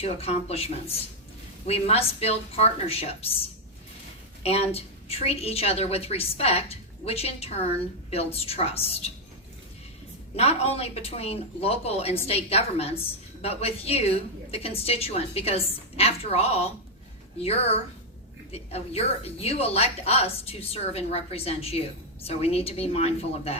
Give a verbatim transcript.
to accomplishments. We must build partnerships and treat each other with respect, which in turn builds trust. Not only between local and state governments, but with you, the constituent, because after all, you're, you're, you elect us to serve and represent you. So we need to be mindful of that.